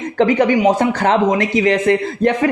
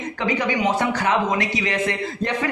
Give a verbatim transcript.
कभी कभी मौसम खराब होने की वजह से या फिर